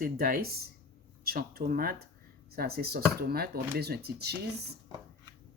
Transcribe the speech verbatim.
c'est dice, chunk tomate, ça c'est sauce tomate, on a besoin de cheese,